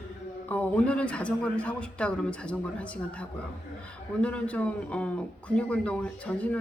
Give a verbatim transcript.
어, 오늘은 자전거를 타고 싶다 그러면 자전거를 한 시간 타고요. 오늘은 좀 어, 근육 운동을 전신